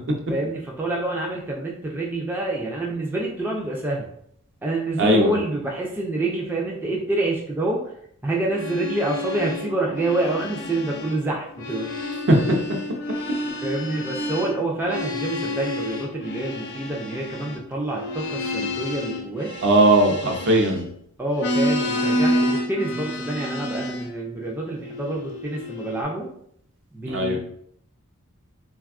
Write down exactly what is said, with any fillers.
فاهمني؟ فطالع بقى وانا عامل تمرينة الرجل بقى. يعني انا بالنسبه لي الطلوع بيبقى سهل، انا النزول هو ايوه. اللي بحس ان رجلي، فاهم انت ايه، بترعش كده اهو. هاجي انزل رجلي اعصابي هتسيب اروح جاي واقع واخد السلم ده كله زحف كده. فاهمني؟ بس هو هو فعلا الجيم صدقني من الرياضات اللي هي المفيده، ان هي كمان بتطلع الطاقه السلبيه اللي جواك. اه حرفيا. اه فاهم، بترجعني. والتنس برضه صدقني، يعني انا بقى من الرياضات اللي بحبها برضه التنس لما بلعبه بي ايوه